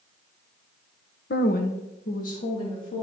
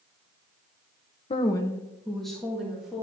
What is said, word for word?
Kerwin, who was holding a full